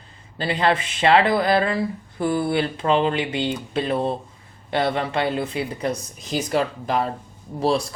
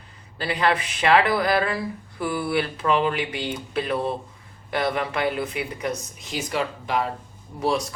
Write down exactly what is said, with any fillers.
Then we have Shadow Eren, who will probably be below uh, Vampire Luffy because he's got bad, worse